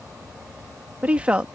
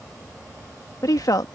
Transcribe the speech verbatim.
But he felt